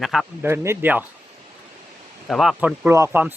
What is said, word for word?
นะครับเดินนิดเดียวแต่ว่าคนกลัวความ